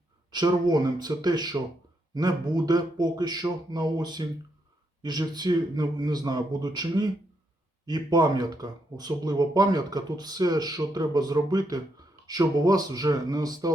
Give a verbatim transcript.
Червоним – це те, що не буде поки що на осінь. І живці, не, не знаю, будуть чи ні. І пам'ятка, особлива пам'ятка. Тут все, що треба зробити, щоб у вас вже не стало